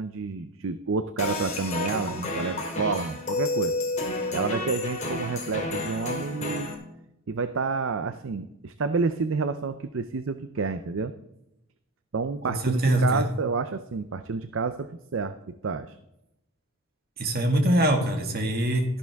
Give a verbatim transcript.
de, de outro cara tratando ela, de qualquer forma, qualquer coisa. Ela vai ter a gente como reflexo de homem e, e vai estar, tá, assim, estabelecido em relação ao que precisa e o que quer, entendeu? Então, partindo de casa, cara. Eu acho assim, partindo de casa tá tudo certo. O que tu acha? Isso aí é muito real, cara. Isso aí